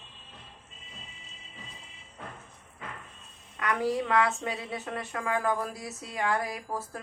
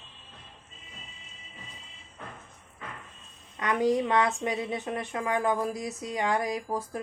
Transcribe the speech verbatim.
আমি মাছ ম্যারিনেশনের সময় লবণ দিয়েছি আর এই পোস্ত